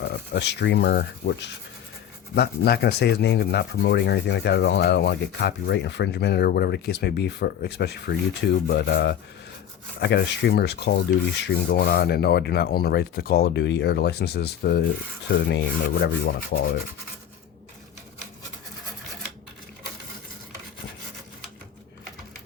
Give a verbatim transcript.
a, a streamer, which not not going to say his name, not promoting or anything like that at all. I don't want to get copyright infringement or whatever the case may be, for especially for YouTube. But uh, I got a streamer's Call of Duty stream going on, and no, I do not own the rights to Call of Duty or the licenses to to the name or whatever you want to call it.